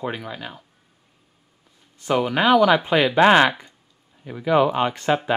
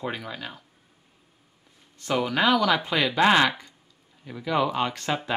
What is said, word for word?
recording right now. So now when I play it back, here we go, I'll accept that.